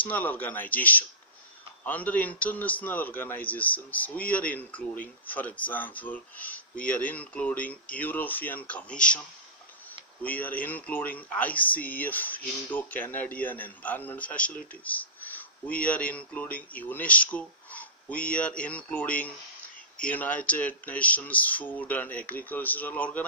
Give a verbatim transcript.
international organization. Under international organizations, we are including, for example, we are including European Commission, we are including I C E F, Indo-Canadian Environment Facilities, we are including UNESCO, we are including United Nations Food and Agricultural Organization.